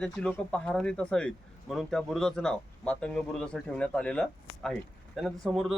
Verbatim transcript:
त्याची लोक पहारा देत असावीत म्हणून त्या बुरुजाचं नाव मातंग बुरुज असं ठेवण्यात आलेलं आहे. त्यानंतर समोर